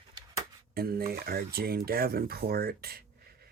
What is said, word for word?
and they are Jane Davenport